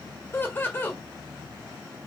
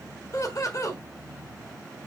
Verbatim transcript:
Woo-hoo-hoo!